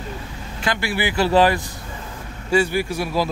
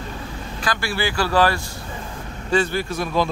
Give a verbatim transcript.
Camping vehicle, guys. This vehicle is going to go on the